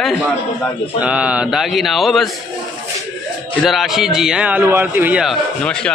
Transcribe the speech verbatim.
हाँ दागी ना हो बस। इधर आशीष जी हैं आलू आरती भैया, नमस्कार।